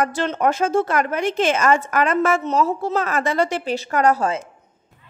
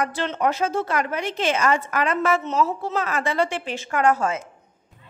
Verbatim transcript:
পাঁচজন অসাধু কারবারিকে আজ আরামবাগ মহকুমা আদালতে পেশ করা হয়।